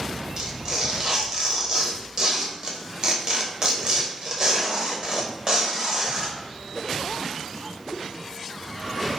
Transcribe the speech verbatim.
(no speech)